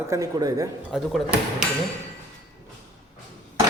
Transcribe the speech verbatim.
Balcony ಕೂಡ ಇದೆ, ಅದು ಕೂಡ ತೋರಿಸ್ಬಿಡ್ತೀನಿ.